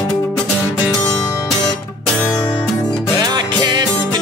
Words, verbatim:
(no speech)